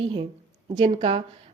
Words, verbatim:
हैं जिनका